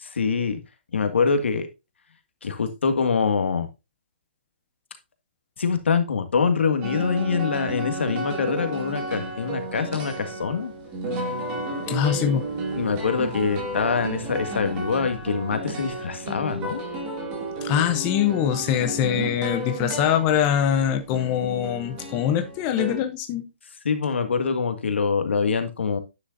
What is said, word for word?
Sí, y me acuerdo que que justo como sí, pues, estaban como todos reunidos ahí en la en esa misma carrera, como en una ca en una casa, una casón. Ajá, sí, po. Y me acuerdo que estaba en esa esa grúa y que el mate se disfrazaba, ¿no? Ah, sí, po, se se disfrazaba para como como un espía, literal, sí. Sí, pues, me acuerdo como que lo lo habían como